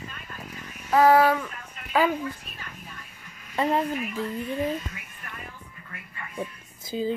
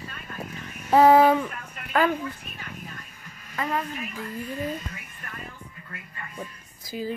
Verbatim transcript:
Um, I'm, I'm not gonna do today. What, see